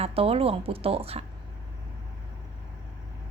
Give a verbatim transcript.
โต๊ะหลวงปู่โตะค่ะ